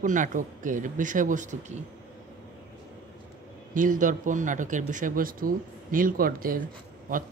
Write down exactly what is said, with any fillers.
নাটকের বিষয়বস্তু কি? নীল দর্পণ নাটকের বিষয়বস্তু নীলকরদের